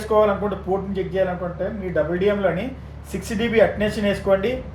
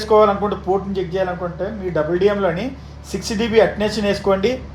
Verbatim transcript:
వేసుకోవాలనుకుంటే పోర్ట్ని check చేయాలనుకుంటే మీ డబ్ల్యూడిఎంలోని six DB attention వేసుకోండి.